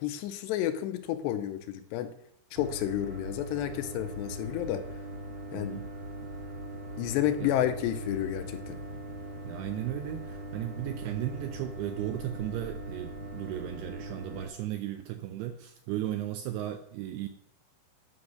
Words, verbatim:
kusursuza yakın bir top oynuyor o çocuk. Ben çok seviyorum ya. Zaten herkes tarafından seviliyor da yani izlemek bir ayrı keyif veriyor gerçekten. Ya aynen öyle. Hani bir de kendini de çok e, doğru takımda e, duruyor bence. Hani şu anda Barcelona gibi bir takımda böyle oynaması da daha e, iyi